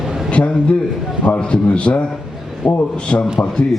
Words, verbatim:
kendi partimize o sempati